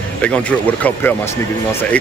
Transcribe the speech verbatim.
They're gonna drip with a couple pair of my sneakers, you know what I'm saying?